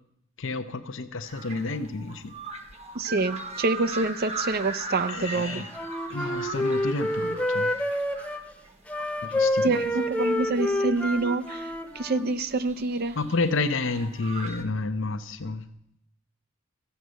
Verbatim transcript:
che ho qualcosa incastrato nei denti, dici? Sì, c'è questa sensazione costante proprio. No, starnutire è brutto. Sì, è sempre qualcosa che stai lì, no? Che c'è devi starnutire. Ma pure tra i denti non è il massimo.